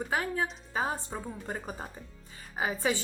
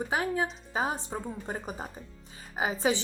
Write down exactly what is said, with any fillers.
питання та спробуємо перекладати. Ця